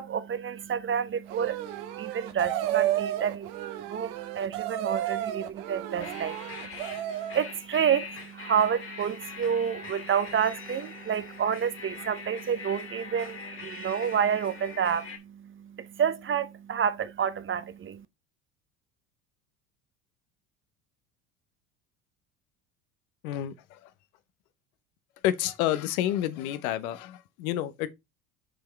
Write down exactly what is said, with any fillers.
Open Instagram before even brushing our teeth, and boom, everyone already living their best life. It's strange how it pulls you without asking. Like, honestly, sometimes I don't even know why I opened the app. It just had happened automatically. Mm, it's uh, the same with me, Taiba. You know, it